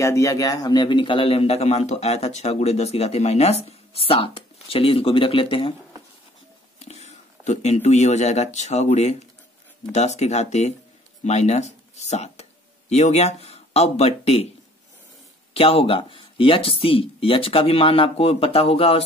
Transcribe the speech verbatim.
क्या दिया गया है, हमने अभी निकाला लेमडा का मान तो आया था छह गुणे दस की घात माइनस सात। चलिए इनको भी रख लेते हैं, तो इंटू ये हो जाएगा छह गुणे दस के घाते माइनस सात, ये हो गया। अब बट्टे क्या होगा, एच सी, एच का भी मान आपको पता होगा और